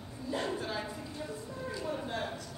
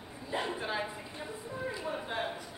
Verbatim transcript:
Note that I'm thinking of inspiring one of them.